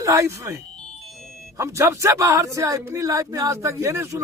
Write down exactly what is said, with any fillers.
life में हम जब से बाहर से आए अपनी लाइफ में आज तक ये नहीं सुना